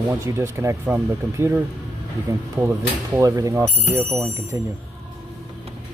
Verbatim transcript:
Once you disconnect from the computer, you can pull the pull everything off the vehicle and continue.